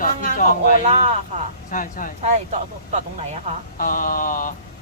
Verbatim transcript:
ทางงานของโอล่าค่ะใช่ใช่ใช่จอดจอดตรงไหนอะคะเอ่อ